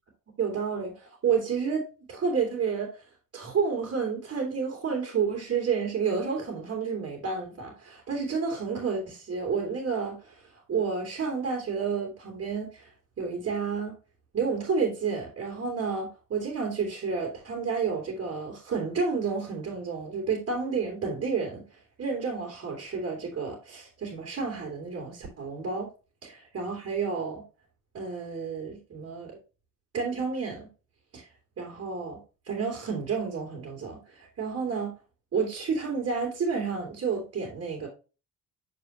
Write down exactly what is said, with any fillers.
有道理。我其实特别特别痛恨餐厅换厨师这件事情，有的时候可能他们就是没办法，但是真的很可惜。我那个我上大学的旁边有一家离我们特别近，然后呢，我经常去吃，他们家有这个很正宗、很正宗，就是被当地人、本地人认证了好吃的这个叫什么上海的那种小笼包。然后还有呃什么干挑面，然后反正很正宗，很正宗。然后呢，我去他们家基本上就点那个。